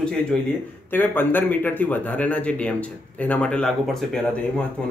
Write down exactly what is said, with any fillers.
છે જોઈ લઈએ તો કે પંદર મીટરથી વધારેના જે ડેમ છે એના માટે લાગુ પડશે પહેલા તો એ મહત્વનું